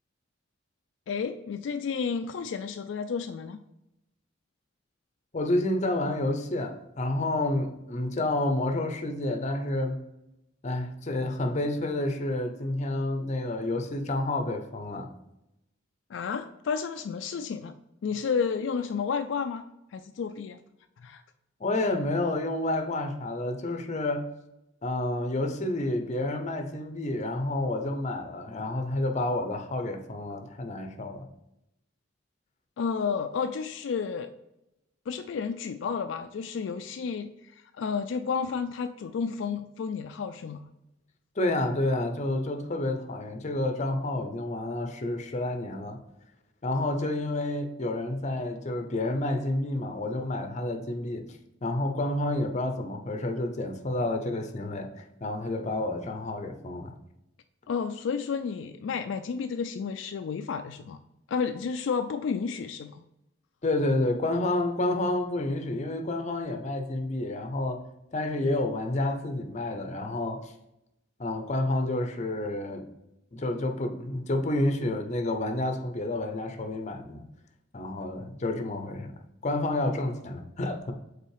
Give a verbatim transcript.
诶，你最近空闲的时候都在做什么呢？我最近在玩游戏，然后嗯叫《魔兽世界》，但是，哎，这很悲催的是，今天那个游戏账号被封了。啊，发生了什么事情呢？你是用了什么外挂吗？还是作弊啊？我也没有用外挂啥的，就是，嗯、游戏里别人卖金币，然后我就买了，然后他就把我的号给封了，太难受了。呃，哦，就是不是被人举报了吧？就是游戏，呃，就官方他主动封封你的号是吗？对呀，对呀，就就特别讨厌这个账号，已经玩了十十来年了。然后就因为有人在就是别人卖金币嘛，我就买他的金币，然后官方也不知道怎么回事，就检测到了这个行为，然后他就把我的账号给封了。哦，所以说你卖买金币这个行为是违法的是吗？呃，就是说不不允许是吗？对对对，官方官方不允许，因为官方也卖金币，然后但是也有玩家自己卖的，然后啊、官方就是就就不就不允许那个玩家从别的玩家手里买，然后就这么回事，官方要挣钱。